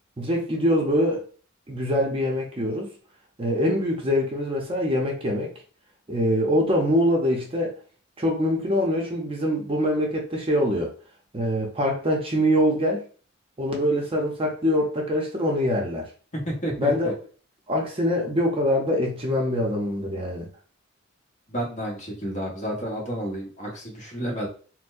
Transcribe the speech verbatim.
Direkt gidiyoruz böyle güzel bir yemek yiyoruz. Ee, en büyük zevkimiz mesela yemek yemek. Ee, o da Muğla'da işte çok mümkün olmuyor çünkü bizim bu memlekette şey oluyor. Ee, parktan çimi yol gel. Onu böyle sarımsaklı yoğurtla karıştır onu yerler. Ben de aksine bir o kadar da etçimen bir adamımdır yani. Ben de aynı şekilde abi. Zaten Adanalıyım. Aksi düşünülemez.